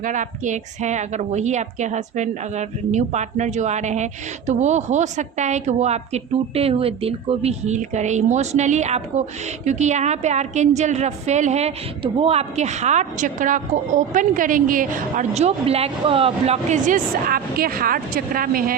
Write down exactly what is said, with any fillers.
अगर आपके एक्स हैं, अगर वही आपके हस्बैंड, अगर न्यू पार्टनर जो आ रहे हैं तो वो हो सकता है कि वो आपके टूटे हुए दिल को भी हील करे इमोशनली आपको, क्योंकि यहाँ पे आर्कएंजल रफेल है तो वो आपके हार्ट चक्रा को ओपन करेंगे और जो ब्लैक ब्लॉकेजेस आपके हार्ट चक्रा में है